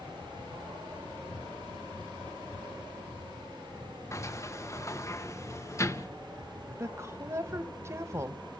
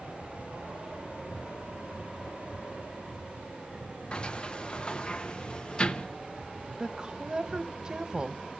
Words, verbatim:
The clever devil.